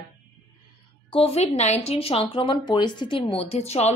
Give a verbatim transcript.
Covid nineteen সংক্রমণ পরিস্থিতির মধ্যে চল